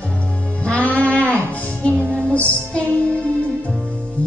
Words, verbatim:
I can't understand